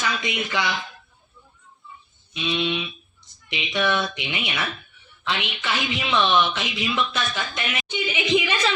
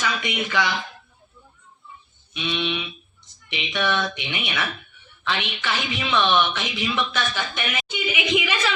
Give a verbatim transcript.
सांगता येईल का? ते तर ते नाही येणार. आणि काही भीम काही भीम भक्त असतात त्यांना एक हिरा